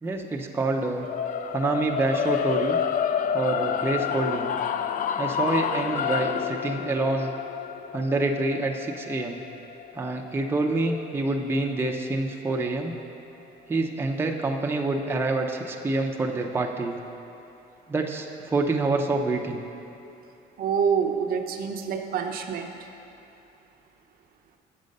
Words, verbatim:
Yes, it's called uh, Hanami Basho Tori or uh, Place Holding. I saw a young guy sitting alone under a tree at six a m and he told me he would been there since four a m. His entire company would arrive at six p m for their party. That's fourteen hours of waiting. Oh, that seems like punishment.